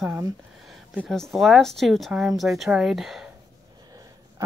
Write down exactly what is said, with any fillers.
on, because the last two times I tried